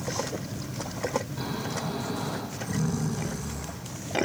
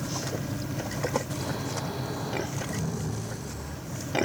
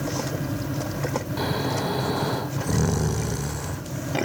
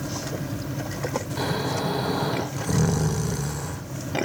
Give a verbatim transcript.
(no speech)